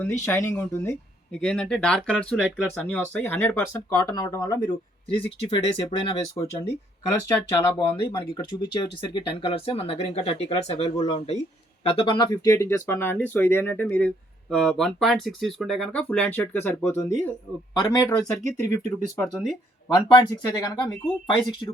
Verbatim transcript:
ఉంది, షైనింగ్ ఉంటుంది. మీకు ఏంటంటే డార్క్ కలర్స్ లైట్ కలర్స్ అన్నీ వస్తాయి. హండ్రెడ్ పర్సెంట్ కాటన్ అవడం వల్ల మీరు త్రీ సిక్స్టీ ఫైవ్ డేస్ ఎప్పుడైనా వేసుకోవచ్చు అండి. కలర్ చార్ట్ చాలా బాగుంది. మనకి ఇక్కడ చూపించే వచ్చేసరికి టెన్ కలర్స్, మన దగ్గర ఇంకా థర్టీ కలర్స్ అవైలబుల్లో ఉంటాయి. పెద్ద పన్నా ఫిఫ్టీ ఎయిట్ ఇంచెస్ పన్నా అండి. సో ఇదేంటంటే మీరు వన్ పాయింట్ సిక్స్ తీసుకుంటే కనుక ఫుల్ హ్యాండ్ షర్ట్గా సరిపోతుంది. పర్ మీటర్ వచ్చేసరికి త్రీ ఫిఫ్టీ రూపీస్ పడుతుంది. వన్ పాయింట్ సిక్స్ అయితే కనుక మీకు ఫైవ్ సిక్స్టీ